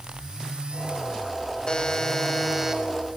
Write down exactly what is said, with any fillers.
(no speech)